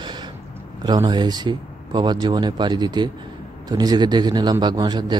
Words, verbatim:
রওনা হয়েছি প্রভাত জীবনে পাড়ি দিতে। তো নিজেকে দেখে নিলাম বাঘ মানুষের